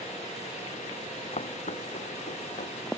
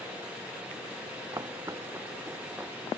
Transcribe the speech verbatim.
(no speech)